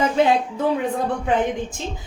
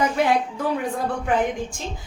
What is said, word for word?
থাকবে একদম রিজনেবল প্রাইসে দিচ্ছি।